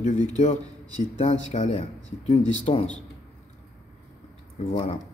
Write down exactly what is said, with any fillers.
Le vecteur, c'est un scalaire, c'est une distance. Voilà.